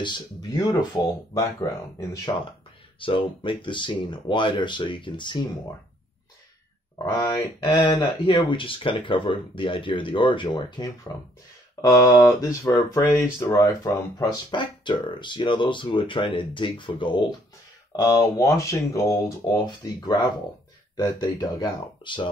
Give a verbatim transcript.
this beautiful background in the shot. So make the scene wider so you can see more. All right, and uh, here we just kind of cover the idea of the origin, where it came from. Uh, this verb phrase derived from prospectors, you know, those who are trying to dig for gold, uh, washing gold off the gravel that they dug out. So